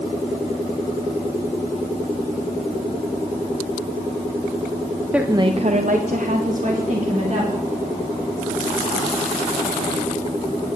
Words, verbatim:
Certainly, Cutter liked to have his wife think him a devil.